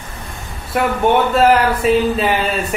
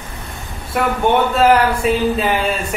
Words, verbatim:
So both are same. Uh, same